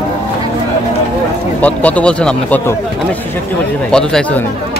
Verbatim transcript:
কত কত বলছেন আপনি? কত? আমি ছেষট্টি বলছি ভাই। কত চাইছেন?